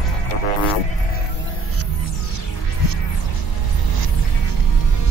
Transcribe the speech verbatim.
(no speech)